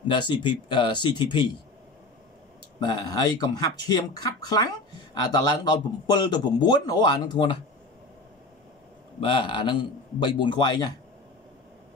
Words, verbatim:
xê tê pê mà hay cầm hạt chiêm khắp kháng à ta lang đòn bùm pơ từ bùm buốt nó à nó thua nè bà à nó bay buồn khoai nha